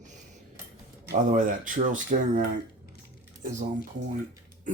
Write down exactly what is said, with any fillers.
By the way, that trail steering rack is on point.